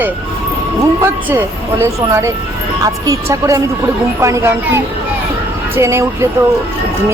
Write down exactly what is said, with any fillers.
ঘুম পাচ্ছে বলে সোনারে আজকে ইচ্ছা করে আমি দুপুরে ঘুম পাইনি, কারণ কি ট্রেনে উঠলে তো ঘুমিয়ে